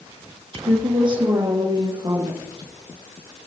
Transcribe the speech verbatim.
Scrupulous morale in your conduct.